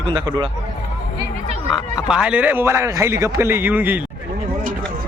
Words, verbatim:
दाखव डोळा पाहायले रे मोबाईल खायली गप्प घेऊन घेईल